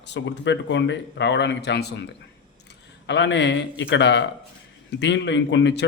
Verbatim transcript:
So గుర్తుపెట్టుకోండి, రావడానికి chance ఉంది. అలానే ఇక్కడ దీనిలో ఇంకొన్ని